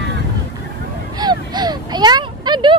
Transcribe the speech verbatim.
Ayang, aduh.